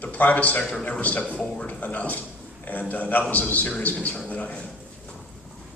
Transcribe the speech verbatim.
The private sector never stepped forward enough, and uh, that was a serious concern that I had.